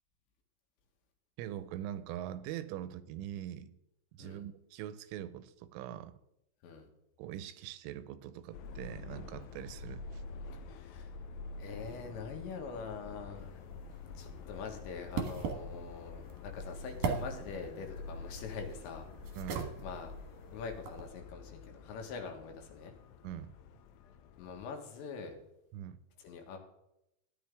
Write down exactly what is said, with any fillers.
ケイゴくんなんかデートの時に自分うん。気をつけることとか、うん。こう意識していることとかってなんかあったりする？えー、なんやろな。ちょっとマジで、あのーなんかさ、最近マジでデートとかあんましてないでさ、うん、まあ、うまいこと話せんかもしれんけど、話しながら思い出すね。うん、まあ、まず、うん、別にアッ